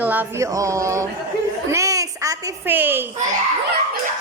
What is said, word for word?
Love you all. Next, Ate Faith.